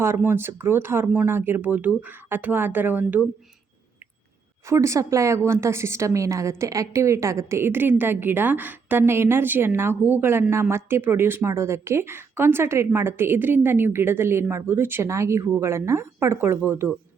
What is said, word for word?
Hormones, growth hormone ಆಗಿರ್ಬೋದು ಅಥವಾ ಅದರ ಒಂದು ಫುಡ್ ಸಪ್ಲೈ ಆಗುವಂಥ ಸಿಸ್ಟಮ್ ಏನಾಗುತ್ತೆ ಆ್ಯಕ್ಟಿವೇಟ್ ಆಗುತ್ತೆ. ಇದರಿಂದ ಗಿಡ ತನ್ನ ಎನರ್ಜಿಯನ್ನು ಹೂಗಳನ್ನು ಮತ್ತೆ ಪ್ರೊಡ್ಯೂಸ್ ಮಾಡೋದಕ್ಕೆ ಕಾನ್ಸಂಟ್ರೇಟ್ ಮಾಡುತ್ತೆ. ಇದರಿಂದ ನೀವು ಗಿಡದಲ್ಲಿ ಏನು ಮಾಡ್ಬೋದು, ಚೆನ್ನಾಗಿ ಹೂಗಳನ್ನು ಪಡ್ಕೊಳ್ಬೋದು.